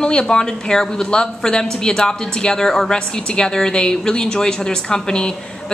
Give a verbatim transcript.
A bonded pair. We would love for them to be adopted together or rescued together. They really enjoy each other's company. But